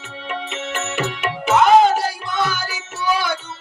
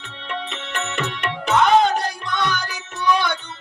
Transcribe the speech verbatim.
பாதை மாறி போதும்